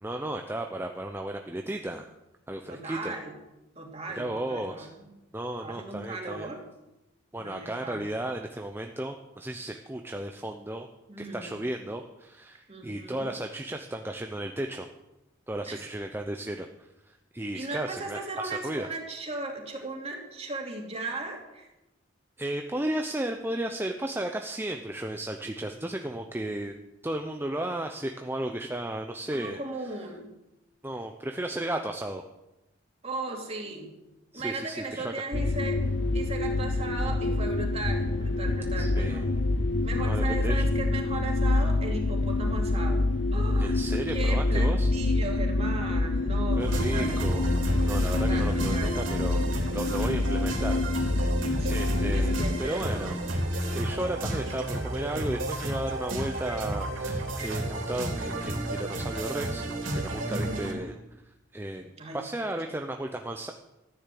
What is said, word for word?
No, no, estaba para, para una buena piletita, algo fresquito. Total, Mirá total, total, vos. total. No, no, Haciendo está un bien, está bien. calor. Bueno, acá en realidad, en este momento, no sé si se escucha de fondo que está Ujú, lloviendo y todas las ujú. salchichas están cayendo en el techo, todas las salchichas que caen del cielo. Y ¿Y no claro, se empezaste a hacer hace una, ruido. una, cho- cho- una chorillada? Eh, podría ser, podría ser. Pasa que acá siempre llueven salchichas, entonces como que todo el mundo lo hace, es como algo que ya, no Muy sé. común. No, prefiero hacer gato asado. Oh, sí. Sí, sí, Imagínate que sí, en que yo estos días acá. hice, hice gato asado y fue brutal, brutal, brutal. Bueno, Sí. mejor, No, ¿sabes, depende. sabes qué es mejor asado? El hipopótamo asado. ¿En ¡Ah! serio ¡Qué probaste vos? platillo, Germán! Qué No, rico. No, la verdad que no lo probé nunca, pero lo, lo voy a implementar. Este, pero bueno, eh, yo ahora también estaba por comer algo y después me iba a dar una vuelta eh, montado en mi, en mi tiranosaurio Rex, que nos gusta, viste, eh, Ay, pasear, viste, dar unas vueltas mansa-